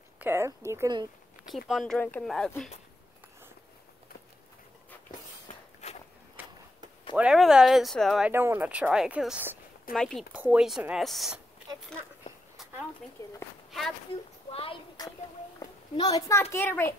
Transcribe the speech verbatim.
Okay, you can keep on drinking that. Whatever that is, though, I don't want to try it because it might be poisonous. It's not. I don't think it is. Have you tried Gatorade? No, it's not Gatorade.